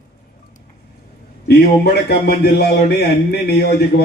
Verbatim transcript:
ఈ ఉమ్మడి ఖమ్మం జిల్లాలోని అన్ని నియోజకవర్గాలు